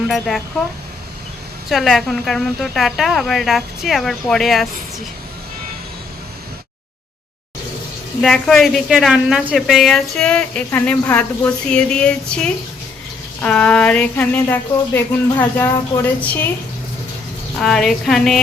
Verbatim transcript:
আমরা দেখো। চলো এখনকার মতো টাটা, আবার রাখছি, আবার পরে আসছি। দেখো এদিকে রান্না চেপে গেছে, এখানে ভাত বসিয়ে দিয়েছি, আর এখানে দেখো বেগুন ভাজা করেছি, আর এখানে